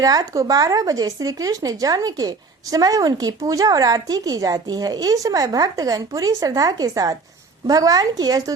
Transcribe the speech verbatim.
रात को बारह बजे श्री कृष्ण जन्म के समय उनकी पूजा और आरती की जाती है। इस समय भक्तगण पूरी श्रद्धा के साथ भगवान की स्तुति